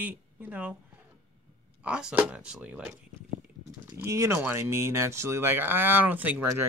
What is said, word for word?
you know, awesome, actually. Like, you know what I mean, actually. Like, I don't think Red Dragon